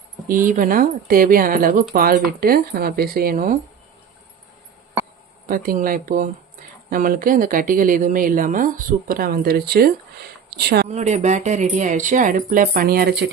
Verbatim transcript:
ஈவனாக தேவையான அளவு பால் விட்டு நம்ம பிசையணும். பார்த்திங்களா, இப்போது நம்மளுக்கு இந்த கட்டிகள் எதுவுமே இல்லாமல் சூப்பராக வந்துருச்சு. நம்மளுடைய பேட்டர் ரெடி ஆயிடுச்சு. அடுப்பில் பணியார சட்டி